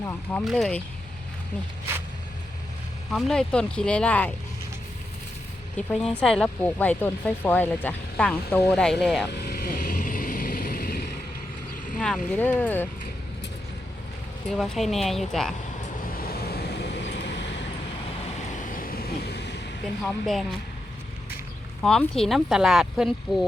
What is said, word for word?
น้องหอมเลยนี่หอมเลยต้นขี้ไล่ๆที่พ่อใหญ่ใส่แล้วปลูกไว้ต้นไฟฟอยแล้วจ้ะตั้งโตได้แล้วนี่งามอยู่เด้อถือว่าไข่แน่อยู่จ้ะเป็นหอมแบงหอมที่น้ำตลาดเพิ่นปลูก